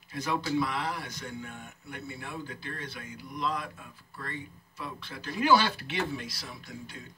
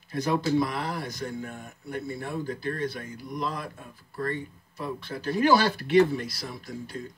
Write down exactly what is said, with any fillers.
has opened my eyes and uh, let me know that there is a lot of great folks out there. You don't have to give me something to